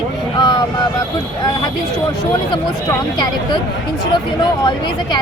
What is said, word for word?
um, uh, could uh, have been shown, shown as a more strong character instead of, you know, always a character